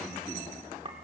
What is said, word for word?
(no speech)